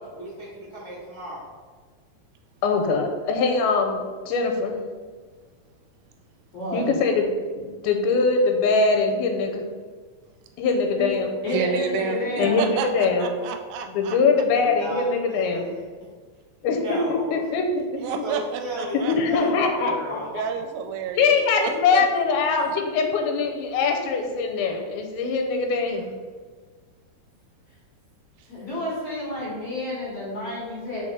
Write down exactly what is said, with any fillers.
We expect you to come back tomorrow. Okay. Hey, um, Jennifer. What? You can say the the good, the bad, and hit nigga. Hit nigga down. Hit nigga down. And hit nigga down. The good, the bad, and hit nigga down. No. That is hilarious. She ain't got to spell nigga out. She can just put the asterisk in there. It's the hit nigga down. Do it seem like men in the nineties had